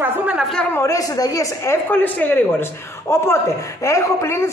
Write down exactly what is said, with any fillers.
Προσπαθούμε να φτιάχνουμε ωραίες συνταγές εύκολες και γρήγορες. Οπότε, έχω πλύνει